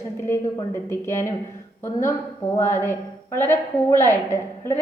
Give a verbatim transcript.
ലക്ഷ്യത്തിലേക്ക് കൊണ്ടെത്തിക്കാനും ഒന്നും പോവാതെ വളരെ കൂളായിട്ട് വളരെ